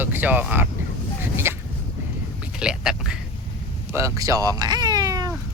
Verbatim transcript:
cho ngọt bị lẹ tận vâng tròn